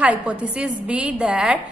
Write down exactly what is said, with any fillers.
hypothesis be that